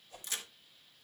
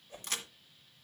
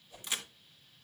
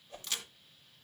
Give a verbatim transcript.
(no speech)